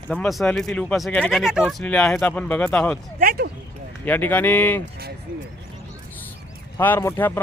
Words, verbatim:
धम्मसहलीतील उपासक या ठिकाणी पोहोचलेले आहेत, आपण बघत आहोत. या ठिकाणी फार मोठ्या